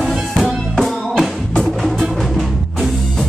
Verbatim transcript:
(no speech)